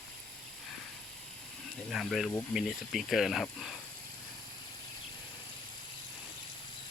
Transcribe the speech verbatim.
นี่น้ำโดยระบบมินิสปริงเกอร์นะครับ